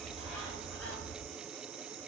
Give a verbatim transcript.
(no speech)